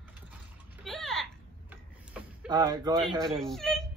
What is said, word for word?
Alright, go ahead and